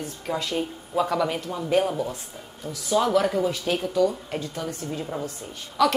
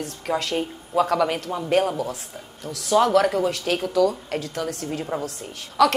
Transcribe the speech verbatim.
porque eu achei o acabamento uma bela bosta. Então só agora que eu gostei que eu tô editando esse vídeo pra vocês. Ok.